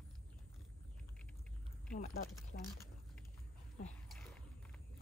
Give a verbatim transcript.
nhưng mà đợt lang này